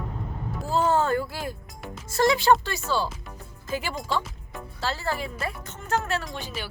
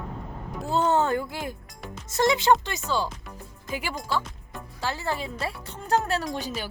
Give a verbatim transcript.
우와, 여기 슬립샵도 있어. 베개 볼까? 난리 나겠는데? 통장되는 곳인데 여기.